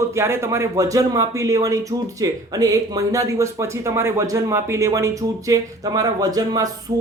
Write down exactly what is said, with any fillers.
ત્યારે તમારે વજન માપી લેવાની છૂટ છે અને એક મહિના દિવસ પછી તમારે વજન માપી લેવાની છૂટ છે. તમારા વજનમાં શું